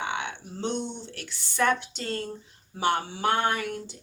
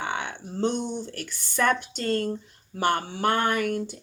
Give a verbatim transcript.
I move accepting my mind